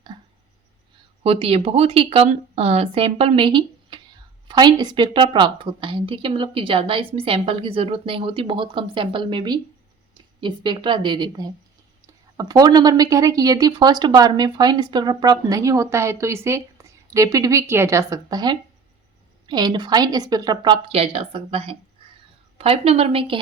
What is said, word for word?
होती है, बहुत ही कम सैंपल में ही फाइन स्पेक्ट्रा प्राप्त होता है। ठीक है, मतलब कि ज़्यादा इसमें सैंपल की ज़रूरत नहीं होती, बहुत कम सैंपल में भी ये स्पेक्ट्रा दे देता है। अब फोर नंबर में कह रहे हैं कि यदि फर्स्ट बार में फाइन स्पेक्ट्रा प्राप्त नहीं होता है तो इसे रिपीट भी किया जा सकता है एंड फाइन स्पेक्ट्रा प्राप्त किया जा सकता है। फाइव नंबर में कह